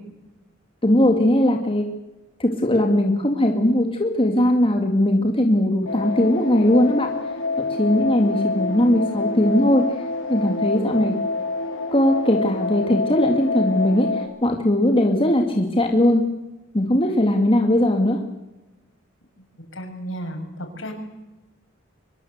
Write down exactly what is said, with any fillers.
Đúng rồi, thế nên là cái thực sự là mình không hề có một chút thời gian nào để mình có thể ngủ đủ tám tiếng một ngày luôn á bạn. Thậm chí những ngày mình chỉ ngủ năm đến sáu tiếng thôi. Mình cảm thấy dạo này cơ kể cả về thể chất lẫn tinh thần của mình ấy, mọi thứ đều rất là trì trệ luôn. Mình không biết phải làm thế nào bây giờ nữa. Căng nha, thật ra